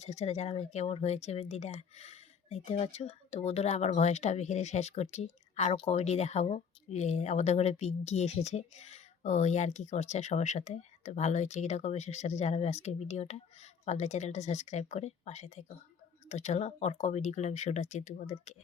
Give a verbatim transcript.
সেকশনে জানাবে কেমন হয়েছে মেহেন্দিটা। দেখতে পাচ্ছ। তো বন্ধুরা আমার ভয়েসটা আমি এখানে শেষ করছি। আরও কমেডি দেখাবো। আমাদের ঘরে পিঙ্কি এসেছে, ও আর কি করছে সবার সাথে। তো ভালো হয়েছে কিনা কমেন্ট সেকশনে জানাবে আজকের ভিডিওটা। পারলে চ্যানেলটা সাবস্ক্রাইব করে পাশে থেকো। তো চলো ওর কমেডিগুলো আমি শোনাচ্ছি তোমাদেরকে।